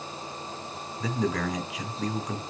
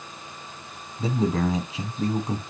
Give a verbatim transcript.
Then the Baronet gently opened